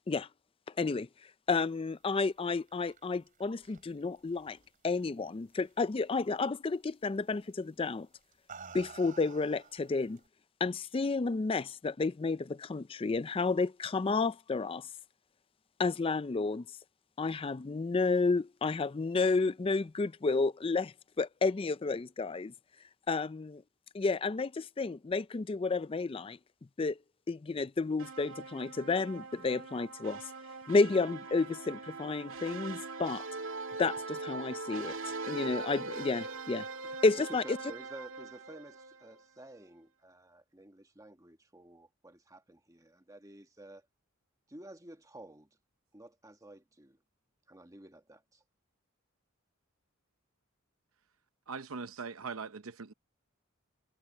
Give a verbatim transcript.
yeah. Anyway, um, I, I, I, I honestly do not like anyone. For, I, I, I was going to give them the benefit of the doubt before they were elected in, and seeing the mess that they've made of the country and how they've come after us as landlords, I have no, I have no, no goodwill left for any of those guys. Um, yeah, and they just think they can do whatever they like, but you know the rules don't apply to them, but they apply to us. Maybe I'm oversimplifying things, but that's just how I see it. You know, I yeah, yeah. It's just like it's just. There's a, there's a famous uh, saying uh, in English language for what has happened here, and that is, uh, "Do as you're told, not as I do," and I'll leave it at that. I just want to say highlight the different